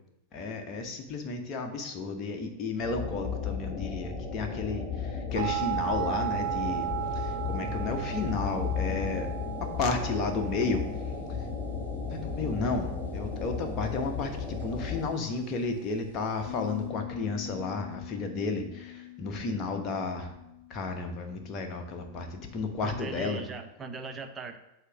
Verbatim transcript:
É, é simplesmente absurdo e, e- e melancólico também, eu diria. Que tem aquele, aquele final lá, né? De. Como é que não é o final? É a parte lá do meio. Não é do meio, não. É outra é outra parte. É uma parte que, tipo, no finalzinho que ele, ele tá falando com a criança lá, a filha dele, no final da. Caramba, é muito legal aquela parte. Tipo, no quarto Quando ele dela. já, quando ela já tá